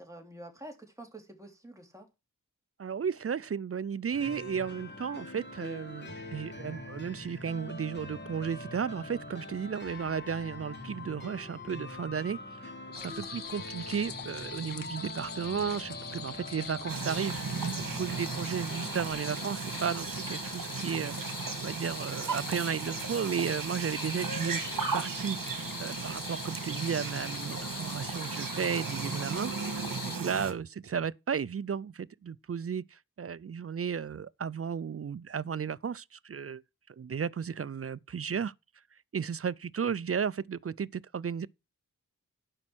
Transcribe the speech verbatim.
mieux après. Est-ce que tu penses que c'est possible ça? Alors oui, c'est vrai que c'est une bonne idée et en même temps, en fait, heu, j'ai hem, même si j'ai quand même des jours de congé et cetera, mais en fait, comme je t'ai dit, là, on est dans la dernière dans le pic de rush un peu de fin d'année. C'est un peu plus compliqué, heu, au niveau du département, surtout que, bah, en fait, les vacances arrivent. Donc poser des congés juste avant les vacances, c'est pas non plus quelque chose qui est, heu, on va dire, heu, après il y en a, ils le font, mais heu, moi, j'avais déjà utilisé une petite partie, heu, par rapport, comme je t'ai dit, à ma ma formation que je fais et des examens. Donc là, heu, c'est que ça va être pas évident, en fait, de poser, heu, une journée, heu, avant ou avant les vacances, parce que j'en ai déjà posé comme, heu, plusieurs et ce serait plutôt, je dirais, en fait, le côté peut-être organisa